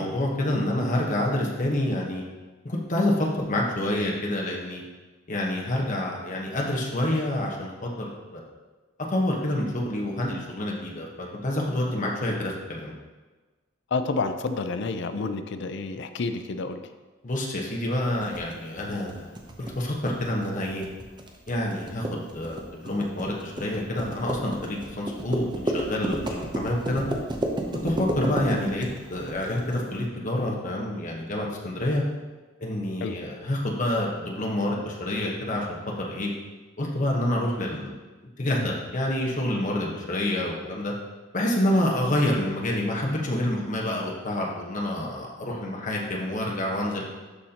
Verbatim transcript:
موضوع كده إن أنا هارجع أدرس تاني يعني كنت عايز أفضفض معاك شوية كده، لإني يعني هارجع يعني أدرس شوية عشان خاطر أطوّر كده من شغلي وهانقل شغلانة جديدة، فكنت عايز آخد وأدّي معاك شوية كده في الكلام. آه طبعًا، اتفضل عينيا، أمُرني كده إيه، احكِ لي كده قُل لي. بُص يا سيدي بقى، يعني أنا كنت بافكّر كده إن أنا إيه، يعني هاخد دبلومة موارد بشرية كده. أنا أصلًا خريج ليسانس حقوق وكنت شغّال في المحاماة وكده. كنت بافكّر بقى، يعني لقيت إعلان كده في كلية تجارة تمام، يعني جامعة إسكندرية، حلو. إنّي هاخد بقى دبلوم موارد بشرية كده عشان خاطر إيه، قُلت بقى إن أنا أروح للاتجاه ده، يعني شغل الموارد البشرية والكلام ده، بحيث إن أنا أغيّر من مجالي. ما حبيتش مجال المحاماة بقى والتعب وإن أنا أروح المحاكم وأرجع وأنزل.